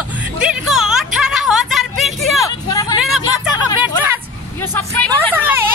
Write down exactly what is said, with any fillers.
दिनको अठारह हजार बिल थियो मेरो बच्चाको बेड चार्ज यो सबै